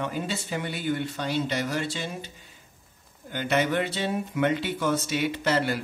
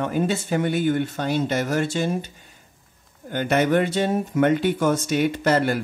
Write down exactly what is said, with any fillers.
Now in this family you will find divergent, uh, divergent multi-causate parallel